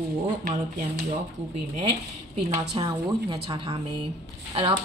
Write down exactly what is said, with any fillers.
ကိုမတို့ပြန်ပြီးတော့ပူပေးမယ်ပြီးနောက်ချမ်းကိုညှက်ချထားမယ်အဲ့တော့